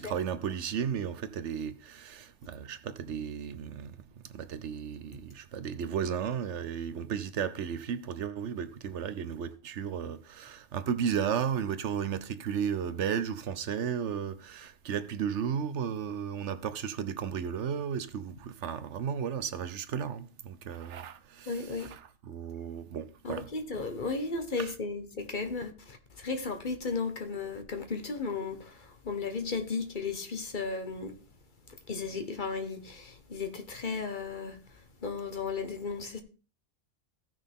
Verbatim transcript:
travail d'un policier, mais en fait, t'as des, bah, je sais pas, t'as des, bah, t'as des, je sais pas, des, des voisins, euh, ils vont pas hésiter à appeler les flics pour dire oui, bah écoutez, voilà, il y a une voiture euh, un peu bizarre, une voiture immatriculée euh, belge ou français, euh, qui est là depuis deux jours, euh, on a peur que ce soit des cambrioleurs, est-ce que vous pouvez, enfin, vraiment, voilà, ça va jusque là, hein. Donc, euh, Oui, oui. faut- bon, voilà. Ok, attends, oui, non, c'est c'est- c'est quand même. C'est vrai que c'est un peu étonnant comme, euh, comme culture, mais on, on me l'avait déjà dit que les Suisses, euh, ils, agi- enfin, ils, ils étaient très euh, dans, dans la dénonciation